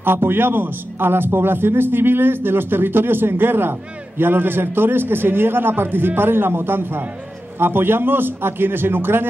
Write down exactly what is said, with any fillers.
Apoyamos a las poblaciones civiles de los territorios en guerra y a los desertores que se niegan a participar en la matanza. Apoyamos a quienes en Ucrania